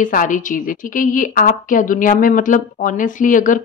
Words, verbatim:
ये सारी चीजें, ठीक है। ये आप क्या दुनिया में, मतलब ऑनेस्टली अगर